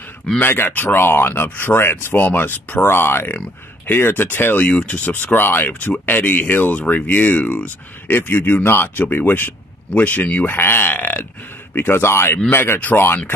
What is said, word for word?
Megatron of Transformers Prime, here to tell you to subscribe to Eddie Hill's Reviews. If you do not, you'll be wish wishing you had, because I, Megatron,